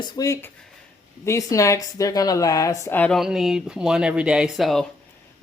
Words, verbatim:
this week. These snacks, they're gonna last. I don't need one every day, so